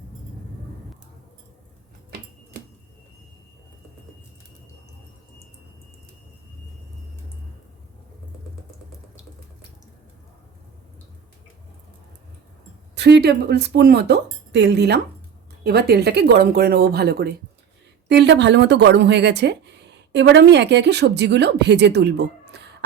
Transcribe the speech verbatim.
Three table spoon মতো তেল দিলাম। এবার তেলটাকে গরম করে নেবো ভালো করে। তেলটা ভালো মতো গরম হয়ে গেছে। এবার আমি একে একে সবজিগুলো ভেজে তুলব।